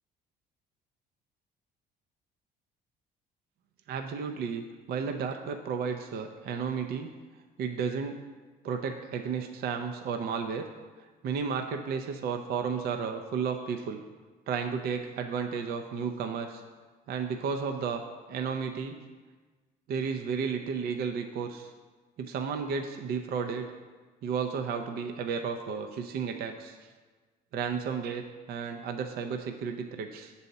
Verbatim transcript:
Absolutely. While the dark web provides uh, anonymity, it doesn't protect against scams or malware. Many marketplaces or forums are uh, full of people trying to take advantage of newcomers, and because of the anonymity, there is very little legal recourse. If someone gets defrauded, you also have to be aware of uh, phishing attacks, ransomware, and other cybersecurity threats.